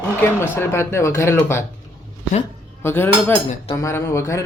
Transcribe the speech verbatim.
હું કેમ મસાલા ભાત ને વઘારેલો ભાત? હે વઘારેલો ભાત ને તમારામાં વઘારેલો